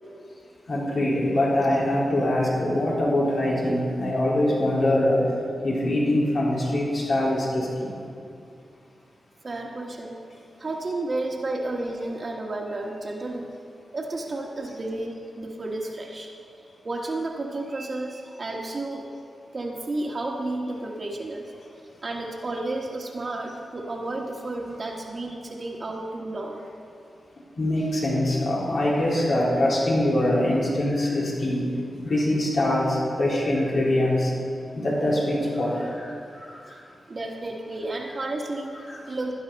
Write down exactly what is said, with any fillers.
Agreed, but I have to ask, what about hygiene? I always wonder uh, if eating from the street stall is risky. Fair question. Hygiene varies by origin and vendor generally. If the stall is busy, the food is fresh. Watching the cooking process helps you can see how clean the preparation is. And it's always a smart to avoid the food that's been sitting out too long. Makes sense. Uh, I guess uh, trusting your instincts is key. Busy stalls, fresh ingredients, that the sweet spot. Definitely. And honestly, look